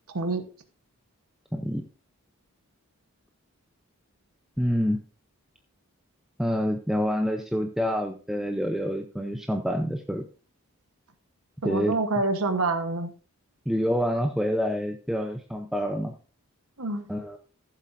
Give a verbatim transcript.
同意。同意。嗯，呃，聊完了休假，再来聊聊关于上班的事儿。怎么那么快就上班了呢？旅游完了回来就要上班了嘛。嗯。嗯，